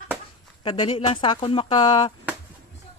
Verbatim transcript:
Kadali lang sa akon maka